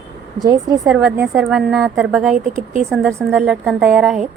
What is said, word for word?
जय श्री सर्वज्ञ सर्वांना। तर बघा इथे किती सुंदर सुंदर लटकन तयार आहेत।